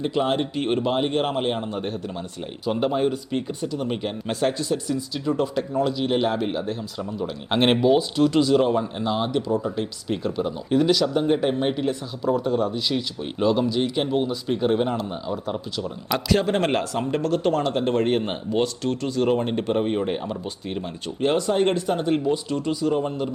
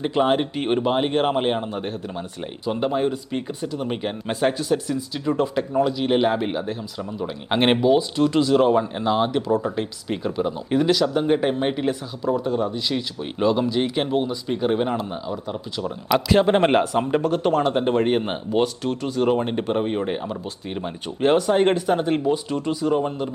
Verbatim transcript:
Clarity ഒരു ബാലികേറാമലയാണെന്ന് അദ്ദേഹത്തിന് മനസ്സിലായി. സ്വന്തമായി ഒരു സ്പീക്കർ സെറ്റ് നിർമ്മിക്കാൻ മെസാച്യുസെറ്റ്സ് ഇൻസ്റ്റിറ്റ്യൂട്ട് ഓഫ് ടെക്നോളജിയിലെ ലാബിൽ അദ്ദേഹം ശ്രമം തുടങ്ങി. അങ്ങനെ boss to to zero one എന്ന ആദ്യ പ്രോട്ടോടൈപ്പ് സ്പീക്കർ പിറന്നു. ഇതിന്റെ ശബ്ദം കേട്ട എം ഐ ടിയിലെ സഹപ്രവർത്തകർ അതിശയിച്ചു പോയി. ലോകം ജയിക്കാൻ പോകുന്ന സ്പീക്കർ ഇവനാണെന്ന് അവർ തറപ്പിച്ചു പറഞ്ഞു. അധ്യാപനമല്ല, സംരംഭകത്വമാണ് തന്റെ വഴിയെന്ന് ബോസ് ടു ടു സീറോ വണ്ണിന്റെ പിറവിയോടെ അമർ ബോസ് തീരുമാനിച്ചു. വ്യാവസായിക അടിസ്ഥാനത്തിൽ boss to to zero one